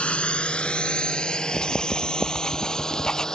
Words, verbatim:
(no speech)